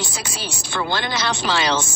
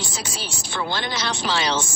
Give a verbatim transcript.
six east for one and a half miles.